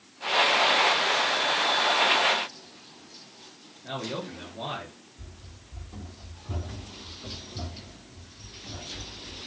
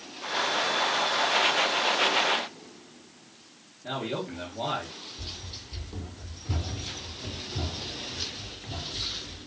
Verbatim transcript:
Now we open them wide.